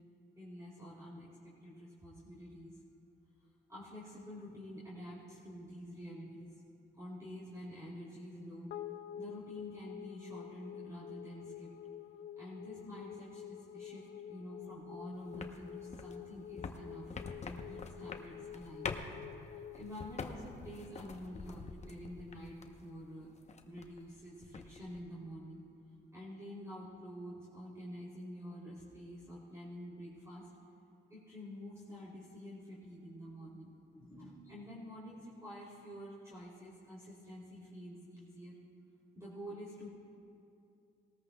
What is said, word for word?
illness or unexpected responsibilities. Our flexible routine adapts to these realities. On days when energy is low, the routine can be shortened rather than skipped. And this mindset sh- shift, you know, from all or nothing to something is enough keeps habits alive. Environment also plays a role. Uh, preparing the night before uh, reduces friction in the morning. And laying out clothes, organizing your uh, space, or planning breakfast, it removes the decision fatigue in the morning. And when mornings require fewer choices, consistency feels easier. The goal is to